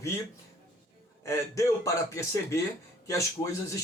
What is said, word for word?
vi, é, deu para perceber que as coisas